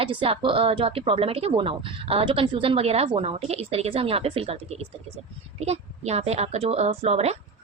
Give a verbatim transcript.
जिससे आपको जो आपकी प्रॉब्लमेटिक है वो ना हो, जो कन्फ्यूज़न वगैरह है वो ना हो, ठीक है। इस तरीके से हम यहाँ पे फिल कर देंगे, इस तरीके से, ठीक है। यहाँ पे आपका जो फ्लावर है